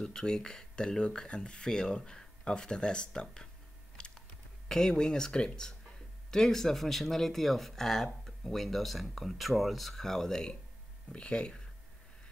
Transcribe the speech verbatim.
to tweak the look and feel of the desktop. Kwing scripts tweaks the functionality of app, windows, and controls how they behave.